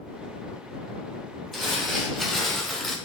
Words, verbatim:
(no speech)